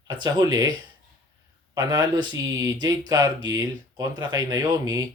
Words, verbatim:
At sa huli, panalo si Jade Cargill kontra kay Naomi